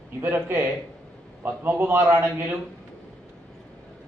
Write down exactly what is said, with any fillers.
ഇവരൊക്കെ പത്മകുമാറാണെങ്കിലും